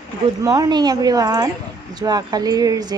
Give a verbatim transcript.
Good morning everyone. Joa kalir